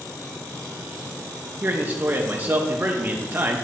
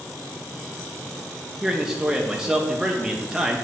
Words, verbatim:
Hearing this story, I myself diverted me at the time